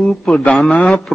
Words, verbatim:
रूप दाना